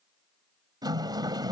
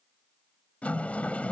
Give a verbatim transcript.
(no speech)